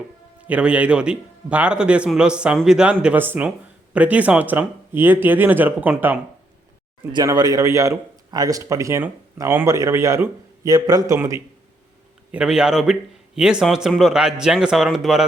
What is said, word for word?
ఇరవై ఐదవది భారతదేశంలో సంవిధాన్ దివస్ను ప్రతి సంవత్సరం ఏ తేదీన జరుపుకుంటాం? జనవరి ఇరవై ఆరు, ఆగస్టు పదిహేను, నవంబర్ ఇరవై ఆరు, ఏప్రిల్ తొమ్మిది. ఇరవై ఆరో బిట్ ఏ సంవత్సరంలో రాజ్యాంగ సవరణ ద్వారా